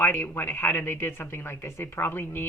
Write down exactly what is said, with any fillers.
why they went ahead and they did something like this. They probably need